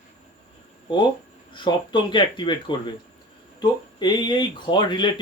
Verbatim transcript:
ও সপ্তমকে activate করবে। তো এই এই ঘর রিলেটিভ